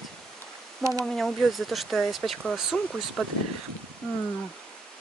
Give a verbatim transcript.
Мама меня убьет за то, что я испачкала сумку из-под